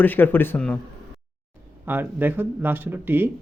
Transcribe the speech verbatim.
পরিষ্কার পরিচ্ছন্ন। আর দেখো লাস্ট হলো টি,